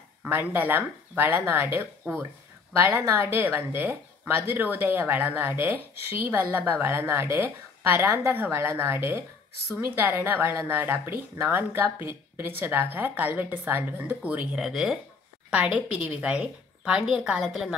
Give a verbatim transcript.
மண்டலம் வளநாடு ஊர். வளநாடு வந்து மதுரோதய வளநாடு, ஸ்ரீவல்லப வளநாடு, பராந்தக வளநாடு, சுமிதரண வளநாடு அப்படி நான்கா பிரி பிரிச்சதாக கல்வெட்டு சான்று வந்து கூறுகிறது. படைப்பிரிவுகள் பாண்டியர் காலத்துல